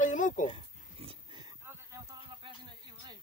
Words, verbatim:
ilmuku.